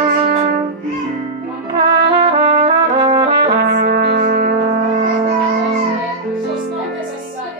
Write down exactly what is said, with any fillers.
(no speech)